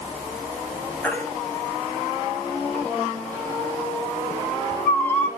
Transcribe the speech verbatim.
(no speech)